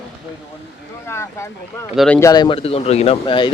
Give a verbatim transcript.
அதோட இஞ்சாலயம் எடுத்துக்கொண்டிருக்கணும்.